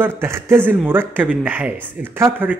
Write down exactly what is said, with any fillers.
تختزل مركب النحاس الكابر